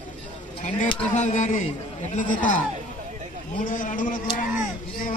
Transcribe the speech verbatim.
కండే ప్రసాద్ గారి ఎడ్ల జత మూడు వేల అడుగుల దూరాన్ని విజయవాడ